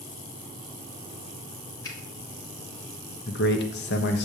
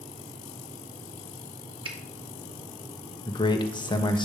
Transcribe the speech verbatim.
The great semi